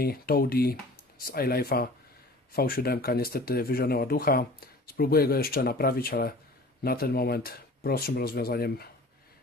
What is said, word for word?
Toady z iLife'a V siedem niestety wyzionęła ducha. Spróbuję go jeszcze naprawić, ale na ten moment prostszym rozwiązaniem